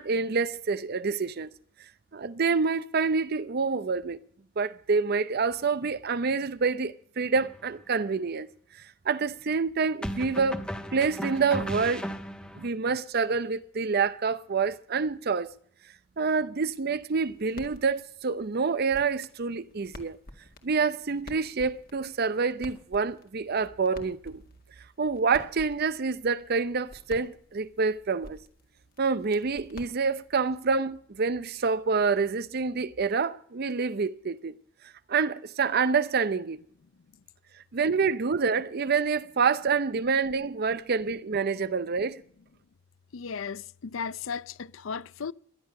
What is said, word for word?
endless ses- decisions. Uh, They might find it overwhelming, but they might also be amazed by the freedom and convenience. At the same time, we were placed in the world, we must struggle with the lack of voice and choice. Uh, this makes me believe that so, no era is truly easier. We are simply shaped to survive the one we are born into. Oh, what changes is that kind of strength required from us. Uh, maybe easy have come from when we stop uh, resisting the era we live with it in and sta- understanding it. When we do that, even a fast and demanding world can be manageable, right? Yes, that's such a thoughtful